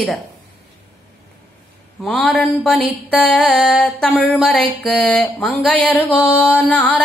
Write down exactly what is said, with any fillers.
Maran பனித்த தமிழ்மறைக்கு மங்கையர்கோன்